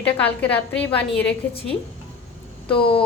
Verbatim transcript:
এটা কালকে রাত্রেই বানিয়ে রেখেছি। তো